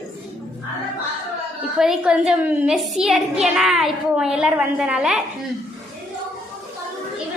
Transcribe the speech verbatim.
இப்போதைக்கு கொஞ்சம் மெஸ்ஸியாக இருக்கு, ஏன்னா இப்போ எல்லோரும் வந்தனால